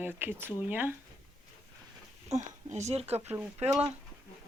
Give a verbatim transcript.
Кицуня. О, зірка прилупила